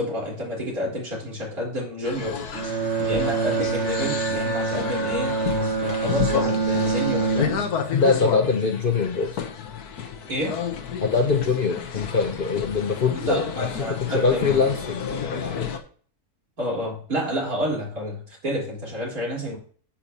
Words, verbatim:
خبرة، أنت أمّا تيجي تقدّم مش هت مش هتقدّم junior، يا إمّا هتقدّم mid level يا إمّا هتقدّم إيه، خلاص واحد senior. إحنا نرفع في لا هتقدّم junior بس. إيه؟ هتقدّم junior أنت المفروض لأ كنت شغال freelance. آه، آه، لأ، لأ هاقول لك، هاقول لك تختلف، أنت شغال freelancing